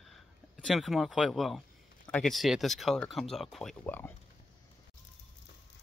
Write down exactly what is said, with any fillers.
it's going to come out quite well. I can see it, this color comes out quite well.